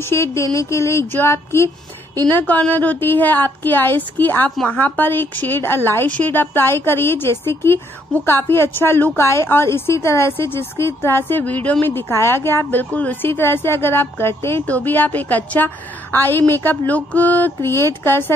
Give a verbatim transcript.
Shade देने के लिए जो आपकी इनर कॉर्नर होती है आपकी आईज की, आप वहां पर एक शेड लाइट शेड अप्लाई करिए जैसे कि वो काफी अच्छा लुक आए। और इसी तरह से जिसकी तरह से वीडियो में दिखाया गया बिल्कुल उसी तरह से अगर आप करते हैं तो भी आप एक अच्छा आई मेकअप लुक क्रिएट कर सकते हैं।